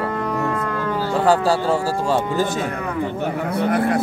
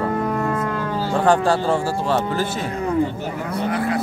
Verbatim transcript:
Bir hafta atrofida tug'adi. Puli-chi?